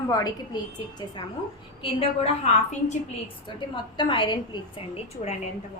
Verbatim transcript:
బాడీకి ప్లీట్స్ ఇచ్చేసాము. కింద కూడా హాఫ్ ఇంచ్ ప్లీట్స్ తోటి మొత్తం ఐరన్ ప్లీట్స్ అండి. చూడండి ఎంత